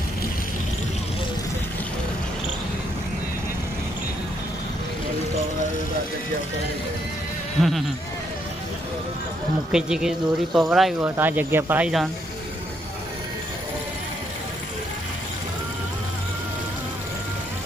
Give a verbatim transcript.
મૂકી જગ્યાએ દોરી પવરાવી હોય તો આ જગ્યા પર આવી જવાનું.